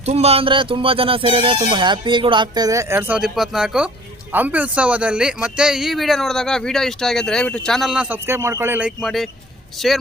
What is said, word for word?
ತುಂಬ ಅಂದರೆ ತುಂಬ ಜನ ಸೇರಿದೆ, ತುಂಬ ಹ್ಯಾಪಿ ಕೂಡ ಆಗ್ತಾ ಇದೆ ಎರಡು ಸಾವಿರದ ಇಪ್ಪತ್ನಾಲ್ಕು ಹಂಪಿ ಉತ್ಸವದಲ್ಲಿ. ಮತ್ತು ಈ ವಿಡಿಯೋ ನೋಡಿದಾಗ ವಿಡಿಯೋ ಇಷ್ಟ ಆಗಿದ್ರೆ ದಯವಿಟ್ಟು ಚಾನಲ್ನ ಸಬ್ಸ್ಕ್ರೈಬ್ ಮಾಡ್ಕೊಳ್ಳಿ, ಲೈಕ್ ಮಾಡಿ, ಶೇರ್